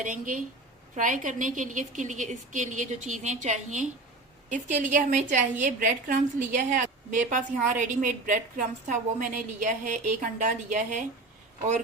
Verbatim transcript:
करेंगे। फ्राई करने के लिए इसके लिए इसके लिए जो चीज़ें चाहिए, इसके लिए हमें चाहिए ब्रेड क्रम्स लिया है। मेरे पास यहाँ रेडीमेड ब्रेड क्रम्स था, वो मैंने लिया है। एक अंडा लिया है और